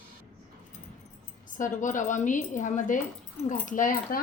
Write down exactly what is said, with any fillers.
सर्व रवा मी ह्यामध्ये घातला आहे. आता